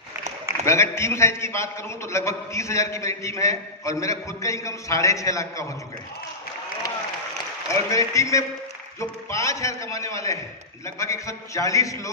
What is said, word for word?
मैं अगर team size की बात करूं तो लगभग तीस हजार की मेरी टीम है और मेरा खुद का इनकम साढ़े छह लाख का हो चुका है। और मेरी टीम में जो पांच हजार कमाने वाले हैं लगभग एक सौ चालीस लोग